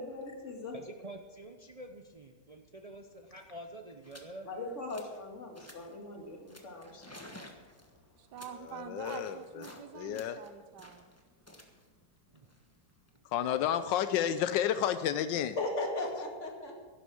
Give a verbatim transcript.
چیزا بچه کاتسیون چی بپوشیم؟ ولی بده واسه حق آزاده دیگه آره؟ ولی پاهاشان هم بسیار ایمان دیگه فراموشیم کانادا هم خاکه اینجا خیلی خاکه نگین